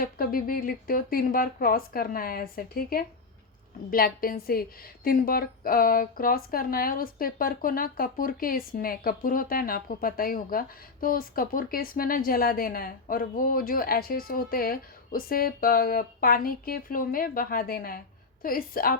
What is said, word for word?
जब कभी भी लिखते हो तीन बार क्रॉस करना है ऐसे, ठीक है, ब्लैक पेन से तीन बार क्रॉस करना है। और उस पेपर को ना कपूर के इसमें, कपूर होता है ना, आपको पता ही होगा, तो उस कपूर के इसमें ना जला देना है। और वो जो एशेस होते हैं उसे पानी के फ्लो में बहा देना है। तो इस आप